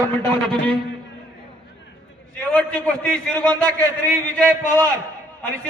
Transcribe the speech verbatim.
मिनिटांमध्ये तुम्ही शेवटची कुस्ती श्रीगोंदा केसरी विजय पवार आणि